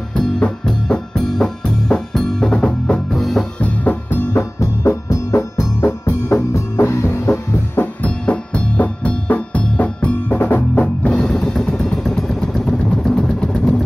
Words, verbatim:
(no speech)